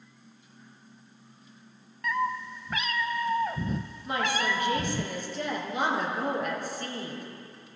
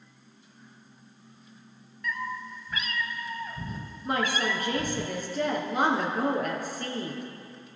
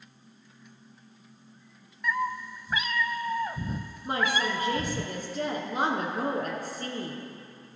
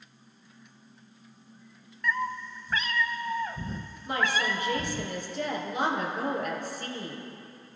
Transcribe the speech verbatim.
My son Jason is dead long ago at sea.